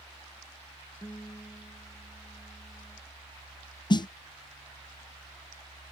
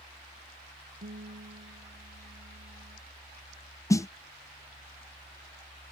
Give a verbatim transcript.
(no speech)